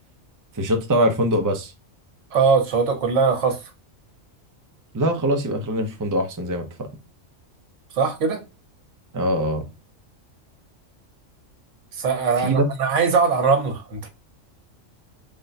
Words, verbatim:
في شط تبع الفندق بس. اه الشواطئ كلها خاصة. لا خلاص، يبقى خلينا في الفندق احسن زي ما اتفقنا. صح كده. اه آه. بس انا في انا بقى. أنا عايز اقعد على الرملة انت.